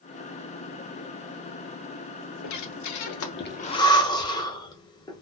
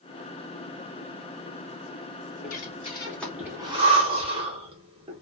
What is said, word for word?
(no speech)